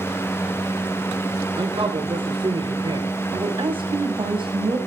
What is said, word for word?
Asking advice from your